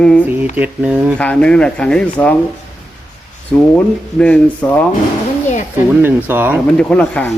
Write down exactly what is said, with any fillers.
สี่เจ็ดหนึ่งขาหนึ่งแหละขาที่สองศูนย์หนึ่งสองศูนย์หนึ่งสองมันอยู่คนละข้าง